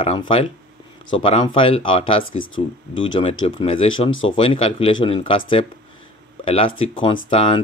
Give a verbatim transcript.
param file. So param file, our task is to do geometry optimization. So for any calculation in cast step, elastic constant,